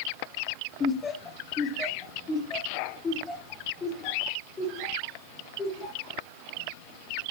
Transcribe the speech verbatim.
(no speech)